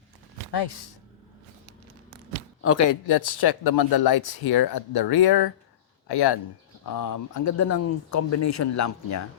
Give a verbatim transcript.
Nice. Okay, let's check naman the lights here at the rear. Ayan, um, ang ganda ng combination lamp niya.